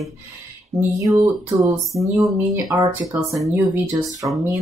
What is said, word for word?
new tools, new mini articles and new videos from me.